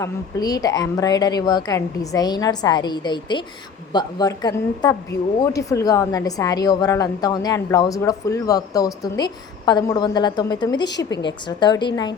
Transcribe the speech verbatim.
Complete embroidery work and designer sari ఇదైతే work అంతా బ్యూటిఫుల్గా ఉందండి. శారీ ఓవరాల్ అంతా ఉంది అండ్ బ్లౌజ్ కూడా ఫుల్ వర్క్తో వస్తుంది. పదమూడు వందల తొంభై తొమ్మిది షిప్పింగ్ ఎక్స్ట్రా థర్టీన్ నైన్